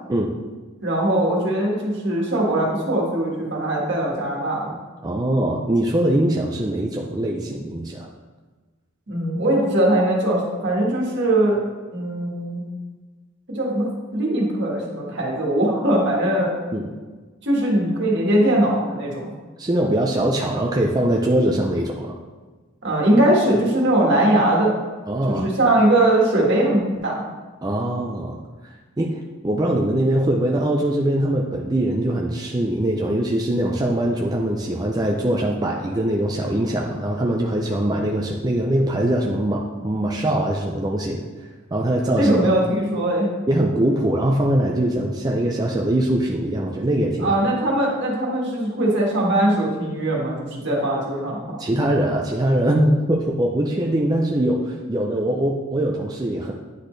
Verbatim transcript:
嗯，然后我觉得就是效果还不错，所以我就把它还带到加拿大了。哦，你说的音响是哪一种类型音响？嗯，我也不知道它应该叫什么，反正就是嗯，它叫什么 Flip 什么牌子我忘了，反正嗯，就是你可以连接电脑的那种。是那种比较小巧，然后可以放在桌子上那一种吗？嗯，应该是就是那种蓝牙的，就是哦像一个水杯那么大。哦，你我不知道你们那边会不会，但澳洲这边他们本地人就很痴迷那种，尤其是那种上班族，他们喜欢在桌上摆一个那种小音响，然后他们就很喜欢买那个什那个那个牌子叫什么马马少还是什么东西，然后它的造型这个没有听说哎。也很古朴，然后放在那里就像像一个小小的艺术品一样，我觉得那个也挺好。啊，那他们那他们是会在上班的时候听音乐吗？就是在放在桌上的话。其他人啊，其他人我不确定，但是有有的我我我有同事也很